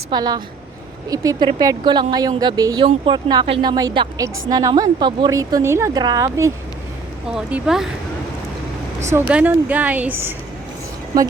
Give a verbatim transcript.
pala. Ipiprepared ko lang ngayong gabi yung pork knuckle na may duck eggs na naman. Paborito nila, grabe. Oh, di ba? So ganun guys. Mag